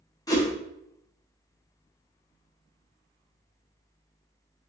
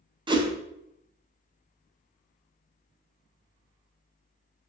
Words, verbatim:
(no speech)